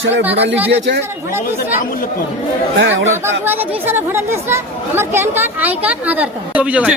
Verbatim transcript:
সালের voter list দিয়েছে, হ্যাঁ ওরা দুই সালের ভোটার লিস্টটা আমার pan card, I card, Aadhaar card.